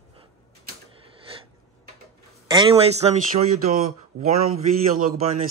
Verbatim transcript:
Anyways, let me show you the Warren video logo button.